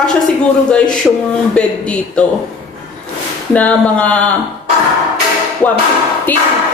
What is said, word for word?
Kasya siguro guys yung bed dito na mga one fifty.